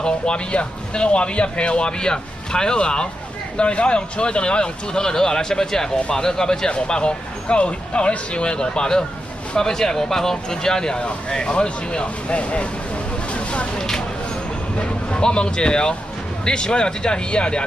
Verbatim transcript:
哦，蛙米啊，那个蛙米啊，平蛙米啊，排好啊。当然，我用炒的，当然我用煮汤的就好。来，下要这五百了，到要这五百块，到有到有咧想的五百了，到要这五百块，存这尔哦。哎，好好想哦。哎哎。我问一下哦，你喜欢用这只鱼啊？